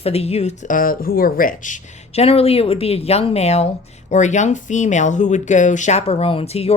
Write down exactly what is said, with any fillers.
for the youth uh, who are rich. Generally, it would be a young male or a young female who would go chaperone to your